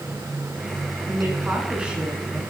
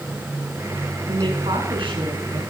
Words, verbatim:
In the partnership